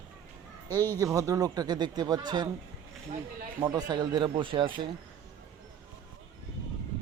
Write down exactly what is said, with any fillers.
এই যে ভদ্রলোকটাকে দেখতে পাচ্ছেন, মোটরসাইকেল ধরে বসে আছে।